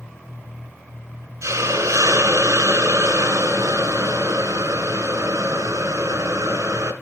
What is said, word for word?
(no speech)